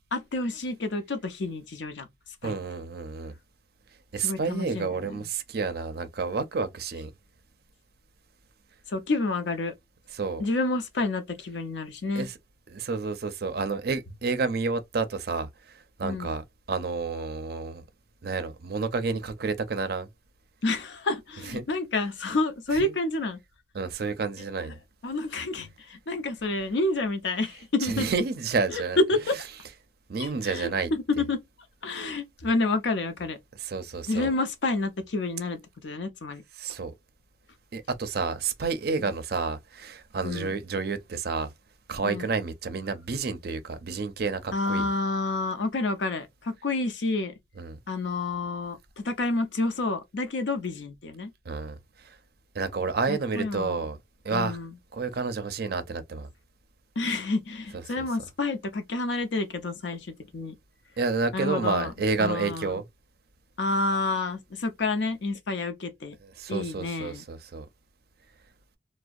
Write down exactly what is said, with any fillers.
あってほしいけどちょっと非日常じゃんスパイ。うんうんうんうんえスパイ映画俺も好きやな。なんかワクワクしん。そう気分上がる。そう自分もスパイになった気分になるしね。えそうそうそうそうあのえ映画見終わった後さなんか、うん、あのー、なんやろ物陰に隠れたくならんなんかそそういう感じなんうんそういう感じじゃない物陰なんかそれ忍者みたい忍者じゃ忍者じゃないってまあでも分かる分かる。そうそうそう自分もスパイになった気分になるってことだよねつまり。そうえあとさスパイ映画のさあの 女,、うん、女優ってさ可愛くない、うん、めっちゃみんな美人というか美人系なかっこいい。あー分かる分かるかっこいいし、うん、あのー、戦いも強そうだけど美人っていうね。うんなんか俺ああいうの見るとうわ、うん、こういう彼女欲しいなってなってますそうそうそうそれもスパイとかけ離れてるけど最終的に。いやだけどまあ映画の影響ああそっからねインスパイア受けてそうそうそうそうそう